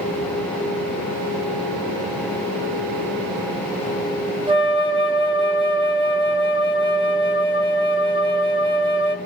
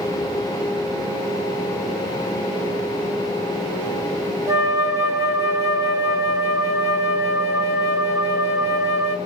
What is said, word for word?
(no speech)